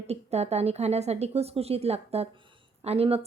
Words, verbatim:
टिकतात आणि खाण्यासाठी खुसखुशीत लागतात आणि मग